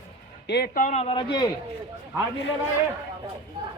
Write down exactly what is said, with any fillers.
एकावन्न हजाराची हा दिलेला आहे